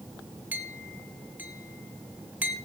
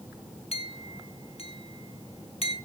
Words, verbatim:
(no speech)